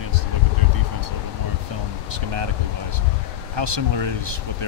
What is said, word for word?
To look at their defense a little bit more film schematically wise. How similar is what they're